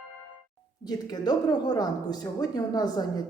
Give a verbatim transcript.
Дітки, доброго ранку! Сьогодні у нас заняття